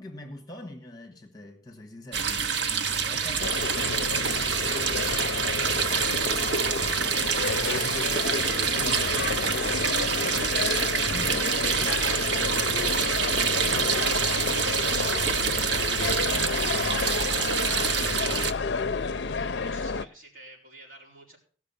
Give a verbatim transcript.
que me gustó Niño de Elche, te, te soy sincero. Si te podía dar muchas